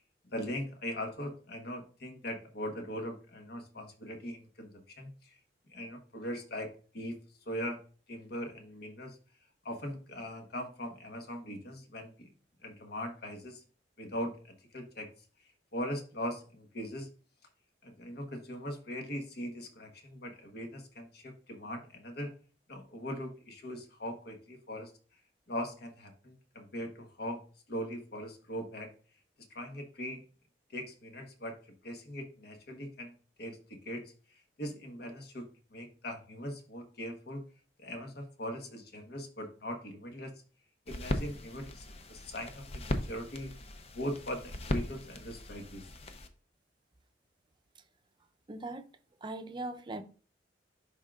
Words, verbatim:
The link, I also I know think that about the role of I know responsibility in consumption. I know products like beef, soya, timber, and minerals often uh, come from Amazon regions. When pe- the demand rises without ethical checks, forest loss increases. And, you know, consumers rarely see this connection, but awareness can shift demand. Another you know, overlooked issue is how quickly forest loss can happen compared to how slowly forests grow back. Destroying a tree takes minutes, but replacing it naturally can take decades. This imbalance should make the humans more careful. The Amazon forest is generous but not limitless. Recognizing limit is a sign of the maturity both for the individuals and the societies. That idea of